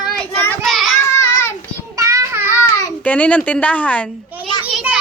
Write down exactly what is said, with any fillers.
Kaninong tindahan?